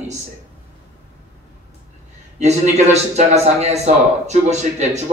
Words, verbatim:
있어요. 예수님께서 십자가상에서 죽으실 때 죽